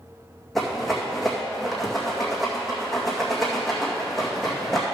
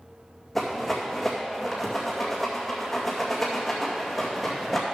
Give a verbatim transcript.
(no speech)